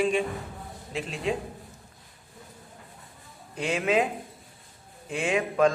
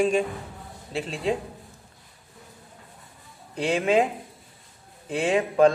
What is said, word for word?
देख लीजिए, ए में ए प्लस